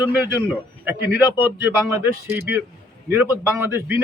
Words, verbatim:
জন্য একটি নিরাপদ যে বাংলাদেশ, সেই নিরাপদ বাংলাদেশ